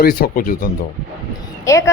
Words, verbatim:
કરી શકો છો ધંધો. એક